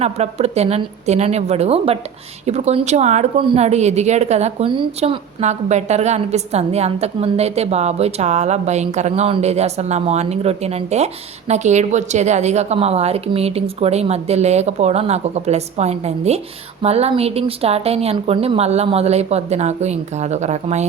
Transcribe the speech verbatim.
అప్పుడప్పుడు తిన తిననివ్వడు. బట్ ఇప్పుడు కొంచెం ఆడుకుంటున్నాడు, ఎదిగాడు కదా, కొంచెం నాకు బెటర్గా అనిపిస్తుంది. అంతకుముందైతే బాబోయ్ చాలా భయంకరంగా ఉండేది. అసలు నా మార్నింగ్ రొటీన్ అంటే నాకు ఏడుపు వచ్చేది. అదిగాక మా వారికి మీటింగ్స్ కూడా ఈ మధ్య లేకపోవడం నాకు ఒక ప్లస్ పాయింట్ అయింది. మళ్ళీ మీటింగ్ స్టార్ట్ అయినాయి అనుకోండి, మళ్ళీ మొదలైపోద్ది నాకు. ఇంకా అదొక రకమైన